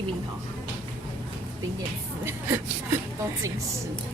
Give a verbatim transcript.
命好，零点四，都近视。